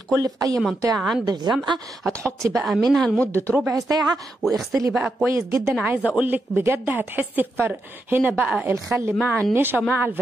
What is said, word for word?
كل في اي منطقه عندك غامقه هتحطي بقى منها لمده ربع ساعه واغسلي بقى كويس جدا. عايزه اقول لك بجد هتحسي بفرق هنا بقى الخل مع النشا مع